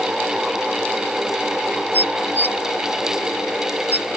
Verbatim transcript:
(no speech)